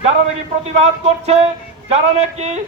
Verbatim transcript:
যারা নাকি প্রতিবাদ করছে, যারা নাকি